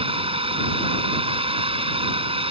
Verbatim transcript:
(no speech)